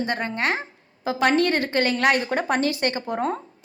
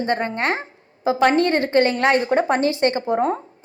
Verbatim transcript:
வந்துடுறேங்க. இப்போ பன்னீர் இருக்குது இல்லைங்களா, இது கூட பன்னீர் சேர்க்க போகிறோம்.